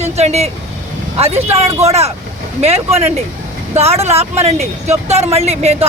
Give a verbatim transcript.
ఆలోచించండి, అధిష్టానాన్ని కూడా మేల్కొనండి, దాడులు ఆపమనండి. చెప్తారు మళ్ళీ మేము